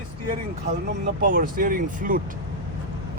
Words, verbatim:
Steering, kalmam na power steering, flute.